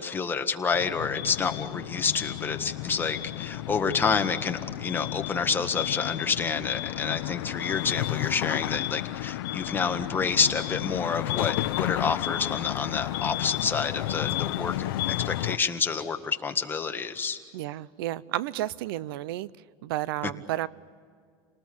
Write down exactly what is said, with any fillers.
feel that it's right or it's not what we're used to, but it seems like over time it can, you know, open ourselves up to understand. uh, And I think through your example, you're sharing that like you've now embraced a bit more of what what it offers on the on the opposite side of the the work expectations or the work responsibilities. Yeah, yeah. I'm adjusting and learning, but um, but I'm